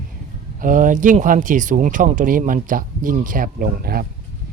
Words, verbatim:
เอ่อยิ่งความถี่สูงช่องตัวนี้มันจะยิ่งแคบลงนะครับ